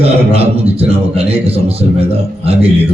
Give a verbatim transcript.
రాకముందు ఇచ్చిన ఒక అనేక సమస్యల మీద హామీ లేదు.